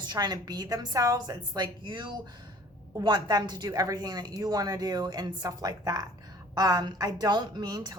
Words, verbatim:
trying to be themselves. It's like you want them to do everything that you want to do and stuff like that. Um, I don't mean to